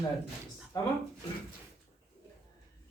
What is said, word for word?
Vereceğiz. Tamam?